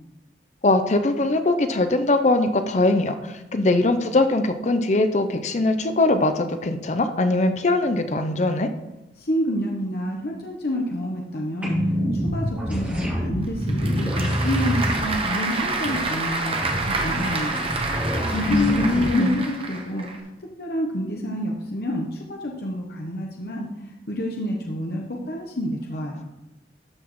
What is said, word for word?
와, 대부분 회복이 잘 된다고 하니까 다행이야. 근데 이런 부작용 겪은 뒤에도 백신을 추가로 맞아도 괜찮아? 아니면 피하는 게 더 안전해? 심근염이나 혈전증을 경험했다면 추가 접종은 반드시 상담사나 의사 선생을 받는 게 더 안전합니다. 증상이 완전히 음. 회복되고 특별한 금기 사항이 없으면 추가 접종도 가능하지만 의료진의 조언을 꼭 따르시는 게 좋아요.